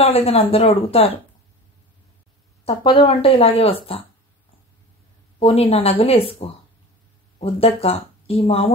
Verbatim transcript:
రాలేదని అందరూ అడుగుతారు. తప్పదు అంటే ఇలాగే వస్తా. పోనీ నా నగలు వేసుకో. వద్దక్క, ఈ మామూలు